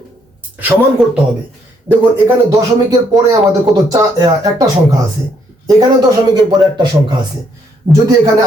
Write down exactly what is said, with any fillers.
সমান করতে হবে। দেখুন এখানে দশমিকের পরে আমাদের কত একটা সংখ্যা আছে, এখানে দশমিকের পরে একটা সংখ্যা আছে। যদি এখানে